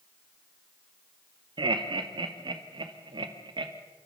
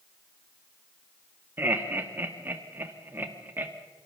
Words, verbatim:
(no speech)